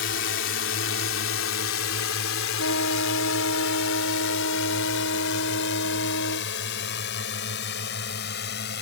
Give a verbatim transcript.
(no speech)